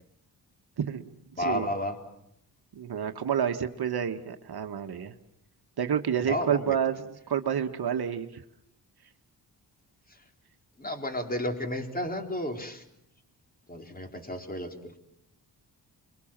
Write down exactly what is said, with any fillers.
Va, va, Sí. va. Ah, ¿cómo la viste pues ahí? Ah, María. Ya creo que ya sé No, cuál va, perfecto. cuál va a ser el que va a elegir. No, bueno, de lo que me estás dando, no, déjame pensar sobre los...